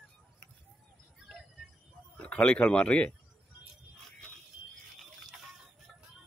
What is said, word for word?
खड़ी खड़ मार रही है।